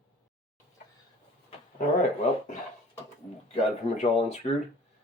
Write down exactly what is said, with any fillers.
Alright, well, got it pretty much all unscrewed.